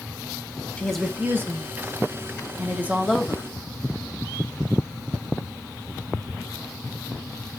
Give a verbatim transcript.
She has refused me, and it is all over.